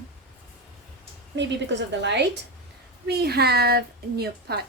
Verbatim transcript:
maybe because of the light. We have new pot